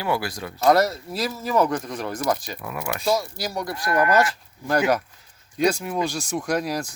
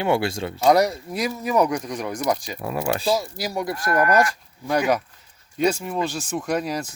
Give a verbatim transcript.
Nie mogłeś zrobić. Ale nie, nie mogłem tego zrobić, zobaczcie. No, no właśnie. To nie mogę przełamać. Mega. Jest mimo, że suche, nie wiem co